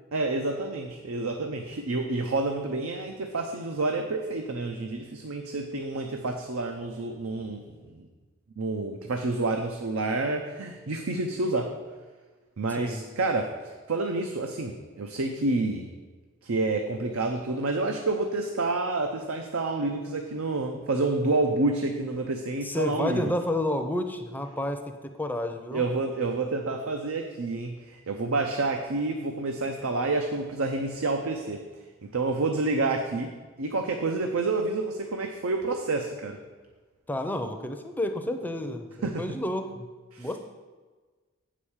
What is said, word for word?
É, exatamente, exatamente. E, e roda muito bem e a interface de usuário é perfeita, né? Hoje em dia dificilmente você tem uma interface celular no, usu- num, no interface de usuário no celular difícil de se usar. Mas, cara, falando nisso, assim, eu sei que, que é complicado tudo, mas eu acho que eu vou testar, testar instalar o Linux aqui no, fazer um dual boot aqui no meu P C e Você instalar o vai tentar Linux. fazer o dual boot? Rapaz, tem que ter coragem, Eu viu? vou, eu vou tentar fazer aqui, hein? Eu vou baixar aqui, vou começar a instalar e acho que eu vou precisar reiniciar o P C. Então eu vou desligar aqui e qualquer coisa depois eu aviso você como é que foi o processo, cara. Tá, não, eu vou querer saber, com certeza. Coisa de louco. Boa